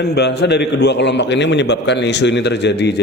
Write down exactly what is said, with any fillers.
Dan bahasa dari kedua kelompok ini menyebabkan isu ini terjadi.